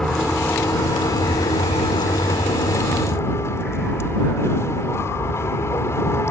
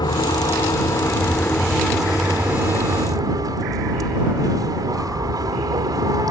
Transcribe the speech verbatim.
(no speech)